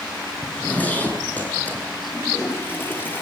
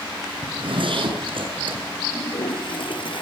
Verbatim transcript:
(no speech)